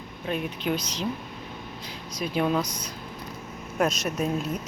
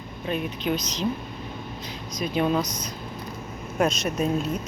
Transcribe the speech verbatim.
Привітки усім! Сьогодні у нас перший день літа.